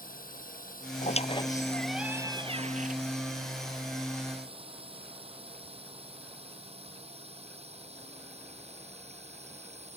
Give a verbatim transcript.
(no speech)